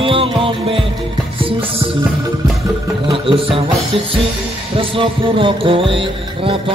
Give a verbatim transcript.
ngombe susu, gak usah wajib sih, resno pura kowe.